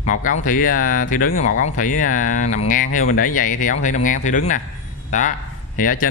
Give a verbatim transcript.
Một cái ống thủy thủy đứng, một ống thủy nằm ngang. Khi mình để vậy thì ống thủy nằm ngang thủy đứng nè. Đó, thì ở trên